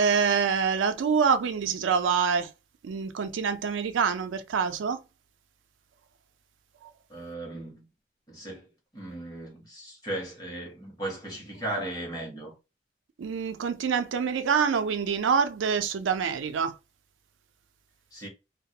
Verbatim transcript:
Eh, la tua quindi si trova nel continente americano per caso? Ehm, se, mm, s- cioè, s- eh, puoi specificare meglio? Mm, continente americano, quindi Nord e Sud America. Sì.